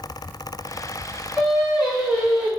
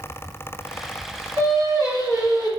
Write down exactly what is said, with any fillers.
(no speech)